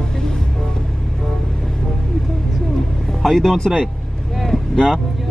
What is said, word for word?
How you doing today? Good. Girl?